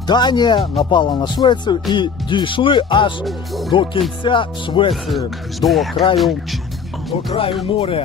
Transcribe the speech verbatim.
Данія напала на Швецію і дійшли аж до кінця Швеції, до краю, до краю моря.